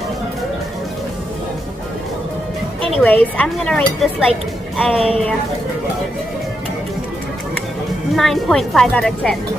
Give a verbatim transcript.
Anyways, I'm gonna rate this like a nine point five out of ten.